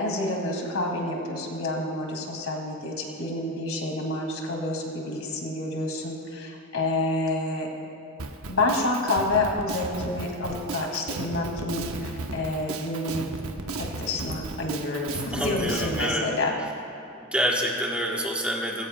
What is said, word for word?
Hazırlanıyorsun, kahveni yapıyorsun, bir yandan orada sosyal medya açık, birinin bir şeyine maruz kalıyorsun, bir bilgisini görüyorsun. Eee, ben şu an kahve yapma zevkimi alıp da, işte, bilmem kimin, eee, düğününün tek taşına ayırıyorum diyormuşum mesela. Katılıyorum, evet. Gerçekten öyle. Sosyal medya